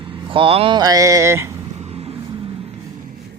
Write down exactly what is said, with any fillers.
ของไอ